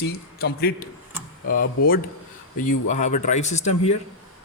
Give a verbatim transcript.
see complete uh, board. You have a drive system here,